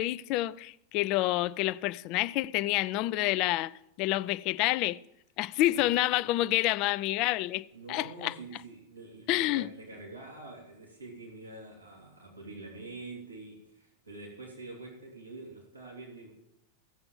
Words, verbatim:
dicho que, lo, que los personajes tenían nombre de, la, de los vegetales. Así sonaba como que era más amigable. No, sí, sí, le, le- le cargaba, decía que me iba a, a pudrir la mente, y- pero después se dio cuenta que yo lo estaba viendo